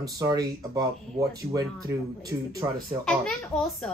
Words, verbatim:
I'm sorry about what you went through to try to sell art. And then also